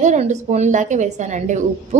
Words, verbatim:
రెండు స్పూన్ల దాకా వేసానండి ఉప్పు.